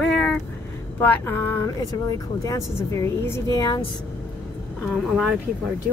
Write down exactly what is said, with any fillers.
Rare, but um, it's a really cool dance. It's a very easy dance. Um, a lot of people are doing